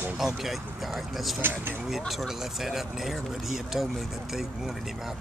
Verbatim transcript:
Okay, all right, that's fine. And we had sort of left that up in the air, but he had told me that they wanted him out